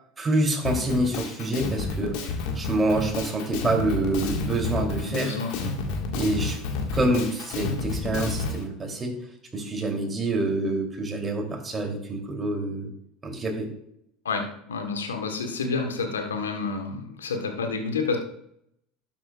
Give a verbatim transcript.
plus renseigné sur le sujet parce que je m'en je m'en sentais pas le, le besoin de le faire. Et je, comme cette expérience c'était le passé, je me suis jamais dit euh, que j'allais repartir avec une colo euh, handicapée. Ouais, ouais, bien sûr. Bah, c'est c'est bien que ça t'a quand même, heu, que ça t'a pas dégoûté parce